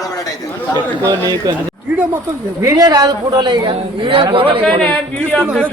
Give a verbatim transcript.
Video మొత్తం video కాదు ఫోటోలే.